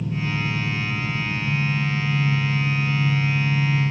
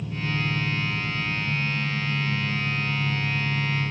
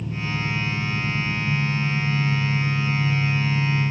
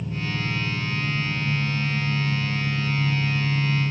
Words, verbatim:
(no speech)